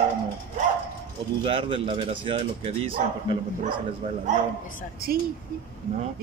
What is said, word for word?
o dudar de la veracidad de lo que dicen porque a lo mejor se les va el avión. Exacto, sí, sí. ¿No?